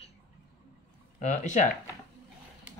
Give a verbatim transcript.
Uh, Isyad,